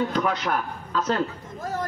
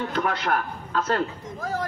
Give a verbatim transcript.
ভাষা আছেন